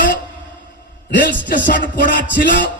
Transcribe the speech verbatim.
Rail station পড়া ছিল।